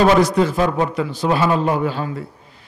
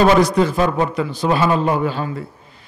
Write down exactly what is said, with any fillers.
বার ইস্তিগফার পড়তেন, সুবহানাল্লাহ ওয়া বিহামদি।